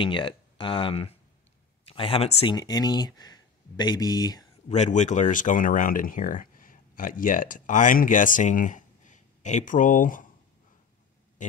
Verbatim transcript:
yet. Um, I haven't seen any baby red wigglers going around in here uh, yet. I'm guessing April